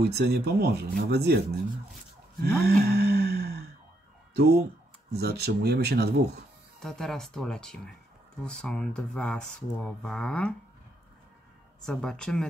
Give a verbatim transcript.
Dwójce nie pomoże, nawet z jednym. No nie. Tu zatrzymujemy się na dwóch. To teraz tu lecimy. Tu są dwa słowa. Zobaczymy,